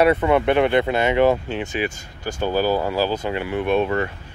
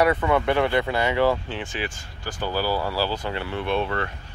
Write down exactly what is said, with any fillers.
From a bit of a different angle, you can see it's just a little unlevel, so I'm going to move over